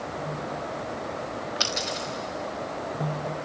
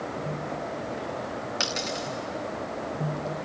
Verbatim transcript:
(no speech)